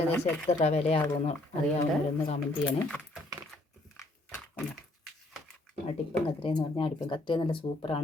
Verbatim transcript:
ഏകദേശം എത്ര വിലയാകുമെന്ന് അറിയാവുന്നവരൊന്ന് കമൻറ്റ് ചെയ്യണേ. അടിപ്പം കത്രിക എന്ന് പറഞ്ഞാൽ അടിപ്പം കത്രിക നല്ല സൂപ്പറാണ്.